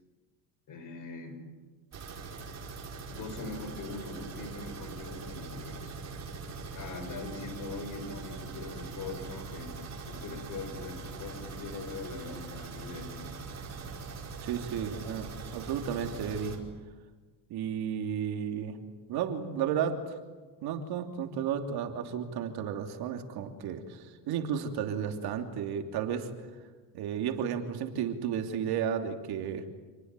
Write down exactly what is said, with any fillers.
Eh, gozo mejor que gusto, no pienso mejor que gusto. Ah, andar diciendo, oye, no, mi futuro es mejor, no, que tú eres peor por estas cosas, yo lo veo de la otra Sí, sí, eh, absolutamente, Eddie. Y no, la verdad, no, no, no te doy a- absolutamente la razón, es como que es incluso hasta desgastante, tal vez eh, yo, por ejemplo, siempre tu- tuve esa idea de que